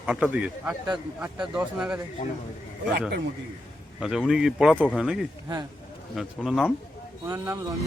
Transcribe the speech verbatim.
আটটার দিকে? আটটা আটটা দশ নাগাদ। আচ্ছা আচ্ছা, উনি কি পড়াতো ওখানে নাকি? হ্যাঁ। আচ্ছা, ওনার নাম? ওনার নাম